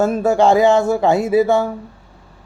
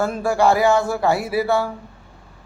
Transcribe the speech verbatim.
संत कार्यास काही देता